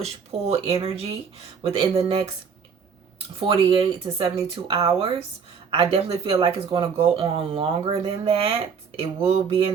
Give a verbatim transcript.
push-pull energy within the next forty-eight to seventy-two hours. I definitely feel like it's going to go on longer than that. It will be in